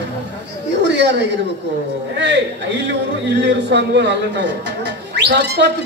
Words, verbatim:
ಇವ್ರು ಯಾರಾಗಿರ್ಬೇಕು? ಇಲ್ಲಿವರು ಇಲ್ಲಿರು ಸ್ವಾಮಿಗಳು ಅಲ್ಲ ನಾವು.